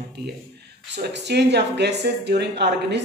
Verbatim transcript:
होती है. So exchange of gases during organism